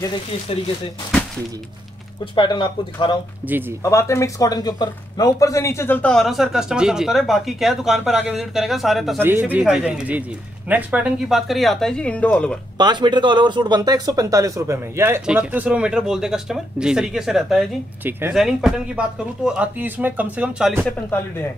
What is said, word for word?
ये देखिए इस तरीके से जी कुछ पैटर्न आपको दिखा रहा हूँ जी जी। अब आते हैं मिक्स कॉटन के ऊपर। मैं ऊपर से नीचे चलता आ रहा हूँ सर, कस्टमर समझता है, बाकी क्या है दुकान पर आके विजिट करेगा, सारे तसल्ली से भी दिखाए जाएंगे जी जी। नेक्स्ट पैटर्न की बात करिए, आता है जी इंडो ऑल ओवर। पांच मीटर का ऑल ओवर सूट बनता है एक सौ पैंतालीस रुपए में, या उनतीस रुपए मीटर बोलते कस्टमर, इस तरीके से रहता है जी। ठीक है। डिजाइनिंग पैटर्न की बात करूँ तो आती है इसमें कम से कम चालीस से पैंतालीस डिजाइन